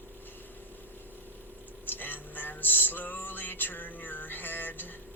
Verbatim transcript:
And then slowly turn your head